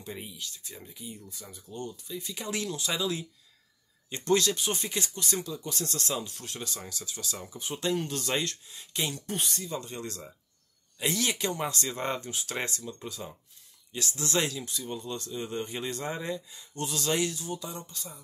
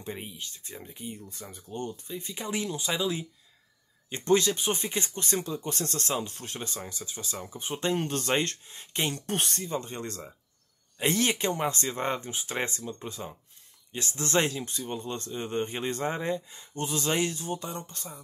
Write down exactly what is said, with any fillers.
Espera isto, fizemos aquilo, fizemos aquilo outro. E fica ali, não sai dali. E depois a pessoa fica sempre com a sensação de frustração e insatisfação, que a pessoa tem um desejo que é impossível de realizar. Aí é que é uma ansiedade, um stress e uma depressão. E esse desejo impossível de realizar é o desejo de voltar ao passado.